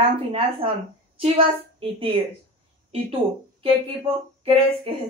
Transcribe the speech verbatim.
Al final son Chivas y Tigres. ¿Y tú, qué equipo crees que es